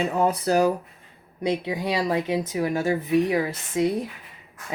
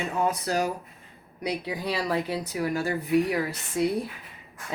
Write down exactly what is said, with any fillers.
And also make your hand like into another V or a C.